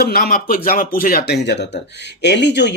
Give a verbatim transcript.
नाम आपको एग्जाम में पूछे जाते हैं ज्यादातर। एली जो